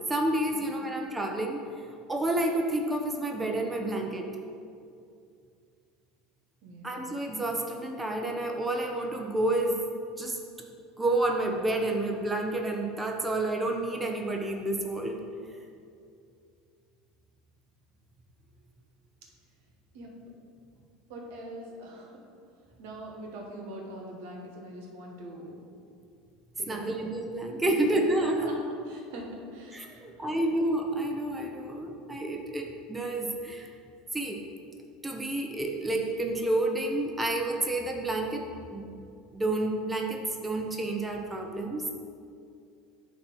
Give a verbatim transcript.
Some days, you know, when I'm traveling, all I could think of is my bed and my blanket. I'm so exhausted and tired, and I, all I want to go is just go on my bed and my blanket, and that's all. I don't need anybody in this world. Yep. What else? Now we're talking about all the blankets, and I just want to take a Snuggle in this blanket. I know, I know, I know. I, it, it does. See, to be eh, like concluding, I would say that blanket don't blankets don't change our problems.